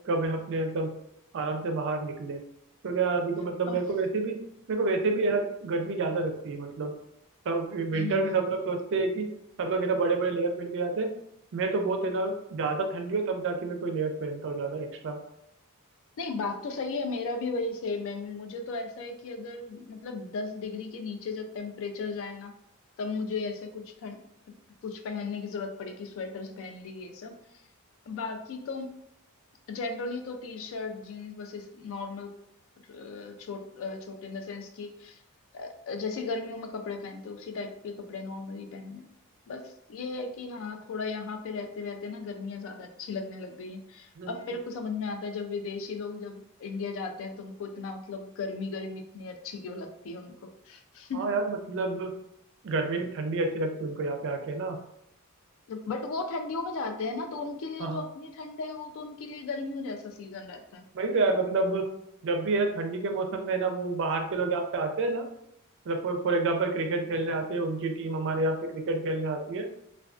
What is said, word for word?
कब मैं अपने मतलब आराम से बाहर निकले। तो क्या अभी तो मतलब मेरे को वैसे भी मेरे को वैसे भी यार गर्मी ज़्यादा लगती है मतलब सब विंटर में सब लोग सोचते हैं कि सब लोग है ना बड़े-बड़े लेयर पहन के आते हैं। मैं तो बहुत है ना ज़्यादा ठंडी हो तब जाके मैं कोई लेयर पहनता हूँ ज़्यादा एक्स्ट्रा। नहीं, बात तो सही है, मेरा भी वही सेम है। मुझे तो ऐसा है कि अगर मतलब दस डिग्री के नीचे जब टेम्परेचर जाए ना, तब मुझे ऐसे कुछ ठंड कुछ पहनने की जरूरत पड़ेगी, स्वेटर्स पहन ली ये सब। बाकी तो जनरली तो टी शर्ट जीन्स बस इस नॉर्मल छोट अ, छोटे इन द सेंस कि अ, जैसे गर्मियों में कपड़े पहनते हो उसी टाइप के कपड़े नॉर्मली पहनने। बस ये है कि हाँ, थोड़ा यहाँ पे रहते रहते ना गर्मियाँ ज्यादा अच्छी लगने लग गई हैं। अब मेरे को समझ में आता है जब विदेशी लोग जब इंडिया जाते हैं तो उनको इतना मतलब गर्मी गर्मी इतनी अच्छी क्यों लगती है उनको। हाँ यार मतलब गर्मी ठंडी अच्छी लगती है उनको यहाँ पे आके ना। बट वो ठंडियों में जाते हैं ना, तो उनके लिए जो हाँ अपनी ठंड है वो तो उनके लिए गर्मियों जैसा सीजन रहता है। वही तो यार मतलब जब भी है ठंडी के मौसम में ना वो बाहर के लोग यहाँ पे आते हैं ना मतलब फॉर एग्जाम्पल क्रिकेट खेलने आते हैं उनकी टीम हमारे यहाँ पे क्रिकेट खेलने आती है।